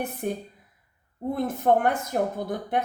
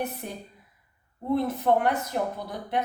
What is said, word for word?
ou une formation pour d'autres personnes.